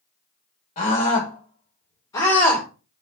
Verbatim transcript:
Ah! Ah!